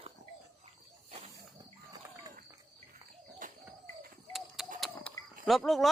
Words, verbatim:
ลบลูกลบ